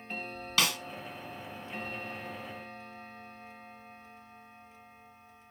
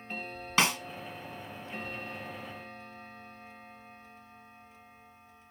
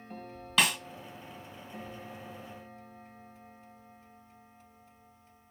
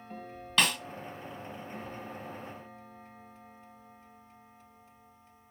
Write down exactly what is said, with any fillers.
(no speech)